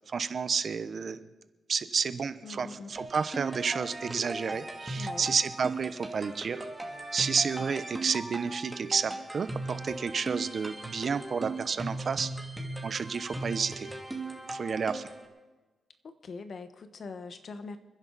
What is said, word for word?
Franchement, c'est, heu, c'est c'est bon. Enfin, f faut pas faire des choses exagérées. Ouais. Si c'est pas vrai, il faut pas le dire. Si c'est vrai et que c'est bénéfique et que ça peut apporter quelque chose de bien pour la personne en face, moi je dis: «Faut pas hésiter». Faut y aller à fond. OK, bah, écoute, heu, je te remer